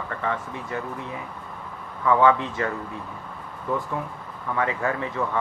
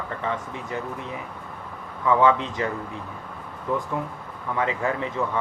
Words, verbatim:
प्रकाश भी ज़रूरी है, हवा भी ज़रूरी है। दोस्तों, हमारे घर में जो